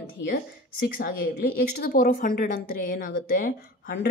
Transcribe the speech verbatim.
Here six ಆಗೇ ಇರಲಿ. X to the power of hundred ಅಂದರೆ ಏನಾಗುತ್ತೆ, ಹಂಡ್ರೆಡ್